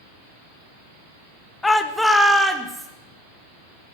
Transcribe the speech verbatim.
Advance!